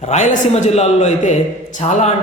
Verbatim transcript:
రాయలసీమ జిల్లాల్లో అయితే చాలా